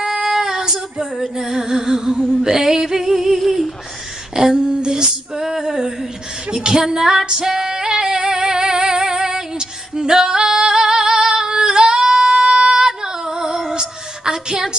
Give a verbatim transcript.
There's a bird now, baby, and this bird you cannot change. No, Lord knows I can't